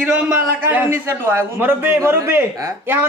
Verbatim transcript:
Murubi, murubi. Yang